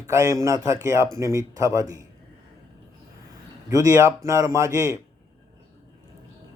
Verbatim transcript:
কায়েম না থাকে আপনি মিথ্যাবাদী। যদি আপনার মাঝে